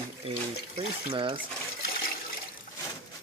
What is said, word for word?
a face mask